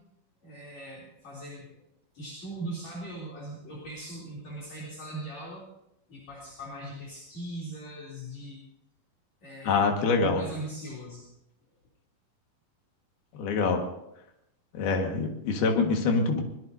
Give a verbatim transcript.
é, fazer estudo, sabe? Eu, eu penso em também sair da sala de aula e participar mais de pesquisas, de é, Ah, que algo mais legal. ambicioso. Legal. É, isso é, mu- isso é muito bom.